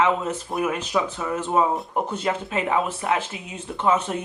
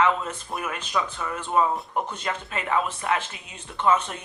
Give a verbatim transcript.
hours for your instructor as well, because you have to pay the hours to actually use the car. So you